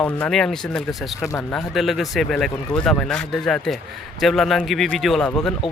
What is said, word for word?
अननानै आंनि चेनेलखौ साबस्क्राइब बानायना होदो लोगोसे बेल आइकनखौबो दाबायना होदो जाहाथे जेब्लानो आं गिबि भिडिअ लाबोगोन